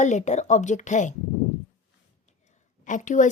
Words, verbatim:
Letter object है। Active voice